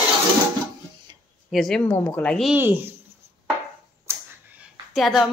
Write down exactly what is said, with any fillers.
यो चाहिँ मोमोको लागि। त्यहाँ त